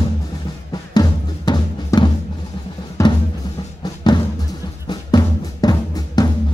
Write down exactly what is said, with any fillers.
(no speech)